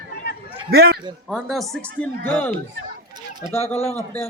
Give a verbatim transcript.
On the sixteen girls, kata ko lang